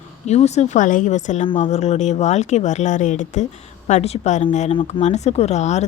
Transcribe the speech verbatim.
யூசுப் அலைஹி வஸல்லம் அவர்களுடைய வாழ்க்கை வரலாறை எடுத்து படித்து பாருங்கள். நமக்கு மனசுக்கு ஒரு ஆறு